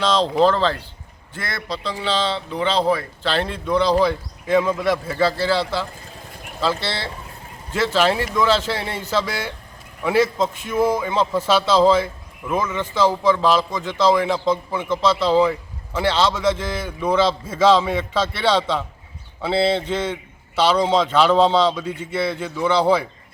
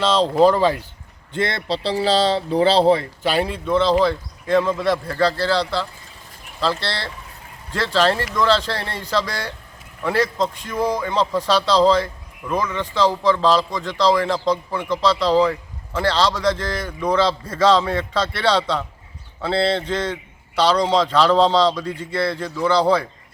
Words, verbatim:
હોડ wise જે પતંગના દોરા હોય, ચાઇનીઝ દોરા હોય, એ અમે બધા ભેગા કર્યા હતા. કારણ કે જે ચાઇનીઝ દોરા છે એને હિસાબે અનેક પક્ષીઓ એમાં ફસાતા હોય, રોડ રસ્તા ઉપર બાળકો જતા હોય એના પગ પણ કપાતા હોય, અને આ બધા જે દોરા ભેગા અમે એકઠા કર્યા હતા અને જે તારોમાં ઝાડવામાં બધી જગ્યાએ જે દોરા હોય